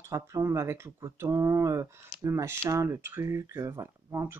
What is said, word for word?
trois plombes avec le coton, euh, le machin, le truc, euh, voilà. Bon, en tout